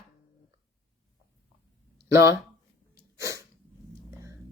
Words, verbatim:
เนาะ